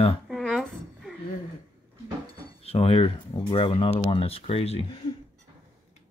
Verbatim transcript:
Yeah. So here, we'll grab another one that's crazy.